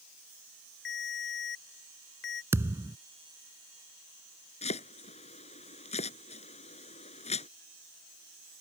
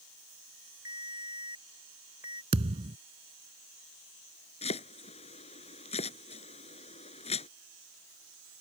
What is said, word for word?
(no speech)